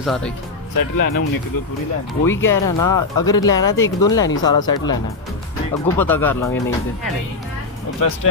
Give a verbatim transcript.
सारा सैट लैना हूं एक दो पूरी लैनी वही कह रहा ना अगर लेना तो एक दो नहीं लैनी सारा सैट लेना अगों पता कर लांगे नहीं तो फस्ट